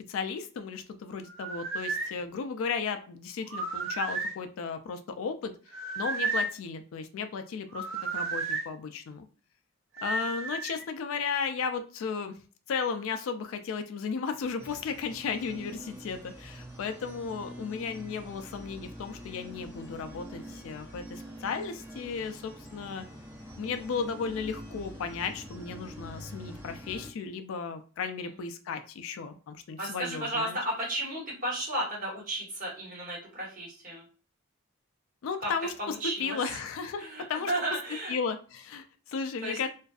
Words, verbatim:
специалистом или что-то вроде того. То есть, э, грубо говоря, я действительно получала какой-то просто опыт, но мне платили. То есть мне платили просто как работнику обычному. А, но, честно говоря, я вот, э, в целом не особо хотела этим заниматься уже после окончания университета. Поэтому у меня не было сомнений в том, что я не буду работать э, по этой специальности. Собственно, мне это было довольно легко понять, что мне нужно сменить профессию, либо, по крайней мере, поискать еще там что-нибудь А скажи, свое, пожалуйста, знаешь. а почему ты пошла тогда учиться именно на эту профессию? Ну, Как потому так что поступила. получилось? Потому что поступила. Слушай, То мне есть, как